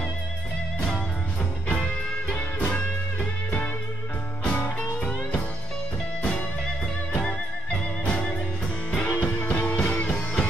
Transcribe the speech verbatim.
(no speech)